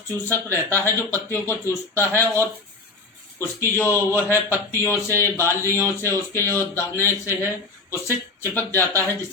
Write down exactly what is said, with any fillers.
चूसक रहता है जो पत्तियों को चूसता है और उसकी जो वो है पत्तियों से, बालियों से, उसके जो दाने से है उससे चिपक जाता है।